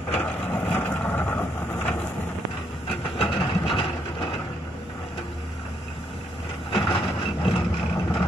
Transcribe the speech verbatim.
(no speech)